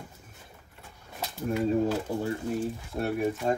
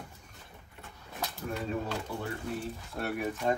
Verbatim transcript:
And then it will alert me when I get attacked.